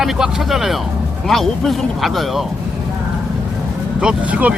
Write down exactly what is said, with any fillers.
사람이 꽉 차잖아요. 그럼 한 오 페소 정도 받아요. 저 직업이